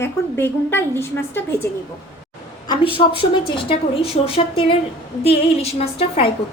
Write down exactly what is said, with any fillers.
এখন বেগুনটা ইলিশ মাছটা ভেজে নিব। আমি সবসময় চেষ্টা করি সরষের তেলের দিয়ে ইলিশ মাছটা ফ্রাই করতে।